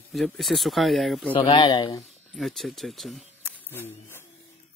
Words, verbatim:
जब इसे सुखाया जाएगा? सुखाया जाएगा। अच्छा अच्छा अच्छा।